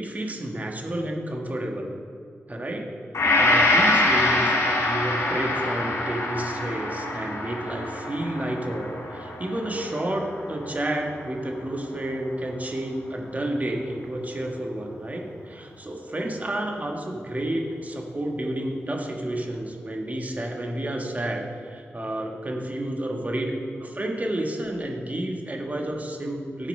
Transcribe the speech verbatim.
It feels natural and comfortable, right? Uh, beach days are a break from daily stress and make life feel lighter. Even a short uh, chat with a close friend can change a dull day into a cheerful one, right? So friends are also great support during tough situations when we sad, when we are sad, uh, confused or worried. A friend can listen and give advice or simply